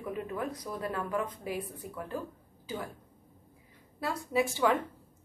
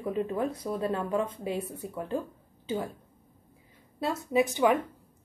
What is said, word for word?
equal to twelve. So the number of days is equal to twelve. Now next one,